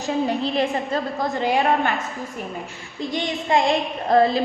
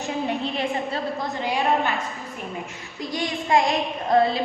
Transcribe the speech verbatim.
नहीं ले सकते हो बिकॉज रेयर और मैक्स क्यू सेम है। तो ये इसका एक